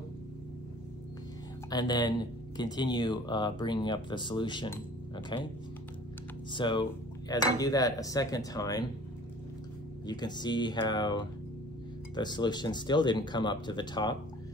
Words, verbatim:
and then continue uh, bringing up the solution, okay? So as we do that a second time, you can see how the solution still didn't come up to the top.